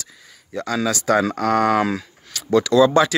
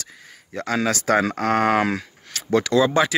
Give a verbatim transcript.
You understand? Um, but our body